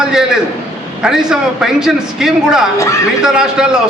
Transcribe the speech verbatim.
చేయలేదు. కనీసం pension scheme కూడా మిగతా రాష్ట్రాల్లో